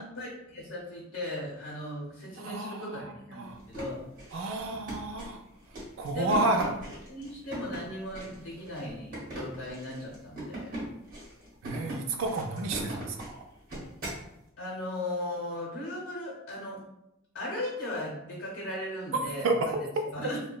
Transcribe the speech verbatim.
何回か警察行ってあの説明することはできたんですけど、ああ怖い。にしても何もできない状態になっちゃったんで。えー、いつかかん何してたんですか？あのー、ルーブルあの歩いては出かけられるんで